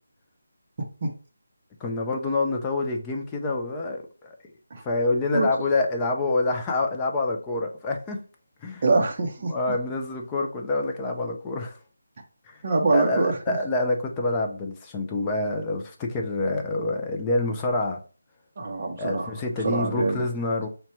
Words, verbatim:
كنا برضو نقعد نطول الجيم كده و... فيقول لنا العبوا، لا العبوا العبوا العبوا على كورة اه منزل الكورة كلها يقول لك العبوا على كورة. يلعبوا لا على لا لا كورة. لا, لا انا كنت بلعب بلاي ستيشن اتنين بقى لو تفتكر، آه، اللي هي المصارعة، اه، آه، بصراحة ألفين وستة دي بصراحة بروك جامد. ليزنر